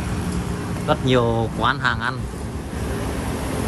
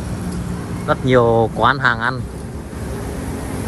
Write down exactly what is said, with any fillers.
Rất nhiều quán hàng ăn.